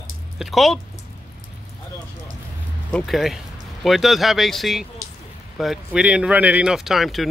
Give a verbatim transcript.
It's cold? I don't know. Okay. Well, it does have A C, but we didn't run it enough time to